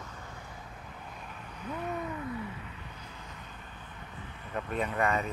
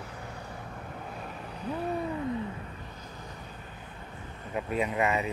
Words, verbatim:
นะครับเรียงราย